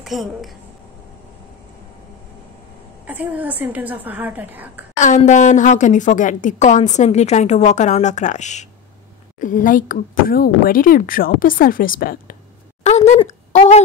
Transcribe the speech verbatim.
thing. I think those are symptoms of a heart attack. And then how can we forget the constantly trying to walk around a crush? Like, bro, where did you drop your self-respect? And then all